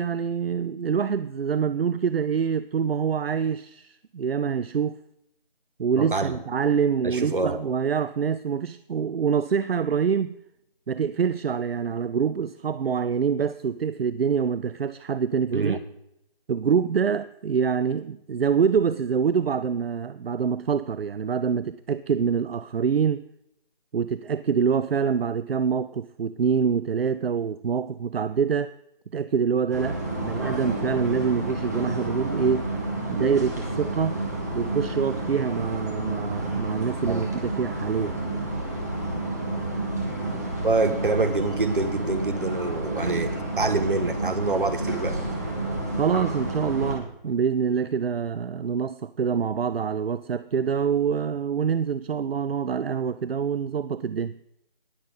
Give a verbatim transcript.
يعني الواحد زي ما بنقول كده إيه، طول ما هو عايش ياما هيشوف، هو ولسه اتعلّم، هيتعلّم هيشوف ولسه آه. وهيعرف ناس وما فيش و ونصيحة يا إبراهيم، ما تقفلش على يعني على جروب أصحاب معيّنين بس وتقفل الدنيا وما تدخّلش حد تاني فيه، لأ، إمم. الجروب ده يعني زوّده بس زوّده بعد ما بعد ما تفلتر، يعني بعد أمّا تتأكد من الآخرين وتتأكد اللي هو فعلًا بعد كام موقف واتنين وتلاتة وفي مواقف متعددة، تتأكد اللي هو ده لأ، بني آدم فعلًا لازم يخش زي ما إحنا بنقول إيه، دايرة الثقة ويخش يقعد فيها مع مع مع الناس اللي آه. موجودة فيها حاليًا. والله كلامك جميل جدًا، جدًا، جدًا، ويعني اتعلّم منّك، عايزين مع بعض كتير بقى. خلاص إن شاء الله بإذن الله كده ننسّق كده مع بعض على الواتساب كده و وننزل إن شاء الله نقعد على القهوة كده ونضبّط الدنيا.